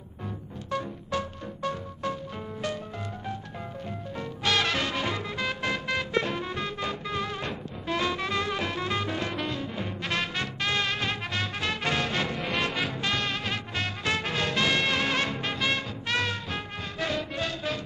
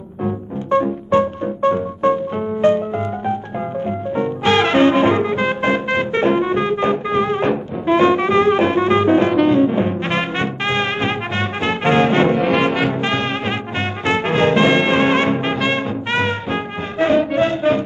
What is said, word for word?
(no speech)